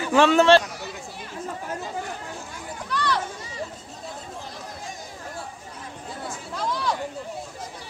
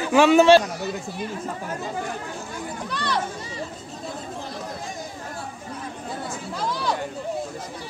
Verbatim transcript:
Ma'am naman.